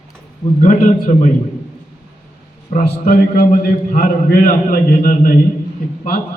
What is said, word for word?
उद्घाटन समयी प्रास्ताविकामध्ये फार वेळ आपला घेणार नाही. एक पाच